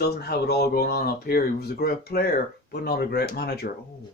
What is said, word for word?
doesn't have it all going on up here. He was a great player, but not a great manager. Oh.